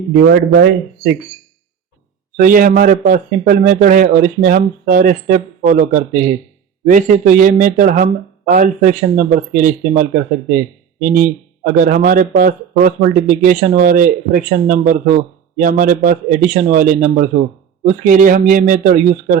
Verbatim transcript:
Divide by six. सो ये हमारे पास simple method है और इसमें हम सारे स्टेप फॉलो करते हैं। वैसे तो ये मेथड हम ऑल फ्रैक्शन नंबर्स के लिए इस्तेमाल कर सकते हैं, यानी अगर हमारे पास क्रॉस मल्टीप्लिकेशन वाले फ्रैक्शन नंबर्स हो या हमारे पास एडिशन वाले नंबर्स हो, उसके लिए हम ये मेथड यूज़ कर